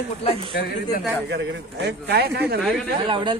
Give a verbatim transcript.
कुठला काय काय